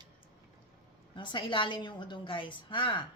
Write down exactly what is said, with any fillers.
Nasa ilalim yung udong, guys. Ha?